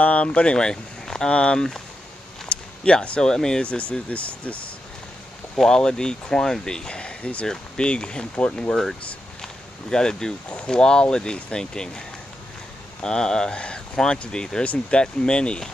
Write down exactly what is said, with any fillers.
Um, but anyway, um, yeah. So I mean, it's this this this quality, quantity. These are big, important words. We got to do quality thinking. Uh, quantity. There isn't that many.